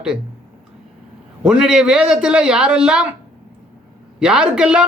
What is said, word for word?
உன்னுடைய வேதத்தில் யாரெல்லாம் யாருக்கெல்லாம்